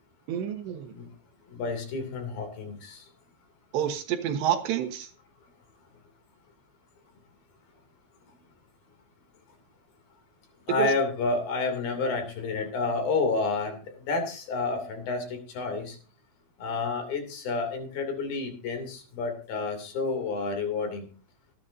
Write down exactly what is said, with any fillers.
Mm. by Stephen Hawking. Oh, Stephen Hawking? It I was. have uh, I have never actually read. Uh, oh, uh, th- that's uh, a fantastic choice. Uh, it's uh, incredibly dense, but uh, so uh, rewarding.